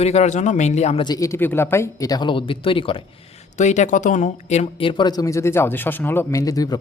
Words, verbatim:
তৈরি করার জন্য মেইনলি আমরা যে এটিপিগুলো পাই এটা হলো উদ্ভিদ তৈরি করে। তো এটা কত অণু, এর এরপরে তুমি যদি যাও যে শ্বসন হলো মেইনলি দুই প্রকার।